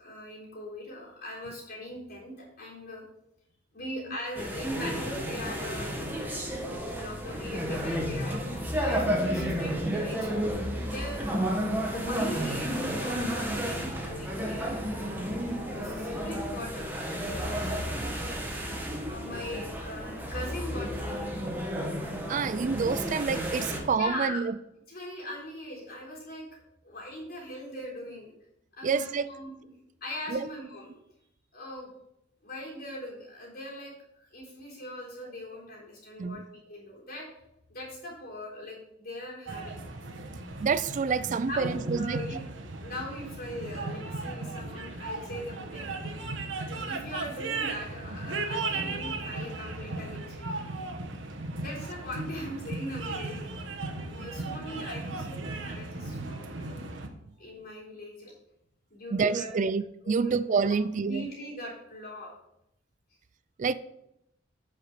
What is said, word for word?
uh, in COVID. Uh, I was studying tenth, and uh, we, as in Bangalore, we are uh, uh, lockdown. We are where we are in lockdown. We have been uh, there. Only six days. So we got my cousin got Ah, in those time, like it's yeah, common. Like, it's very early age. I was like, why in the hell they're doing? I yes, was like mom. I asked like my mom, uh, why they're doing. Uh, They're like, if we say also, they won't understand what we can do. That that's the poor. Like they're having that's true. Like some now. parents was Uh, like, now, if I uh, like see someone, I'll say them like, if you are doing that, uh, I can I can't encourage you. That's the point I'm saying nowadays. Uh, so many I have seen the marriages from in my village due to that's that great. You took COVID volunteer. completely that law. Like